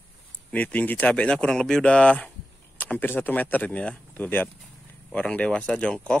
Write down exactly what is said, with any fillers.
Ini tinggi cabenya kurang lebih udah hampir satu meter ini ya. Tuh lihat, orang dewasa jongkok.